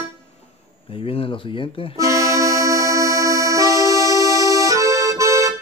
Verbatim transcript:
Ahí viene lo siguiente.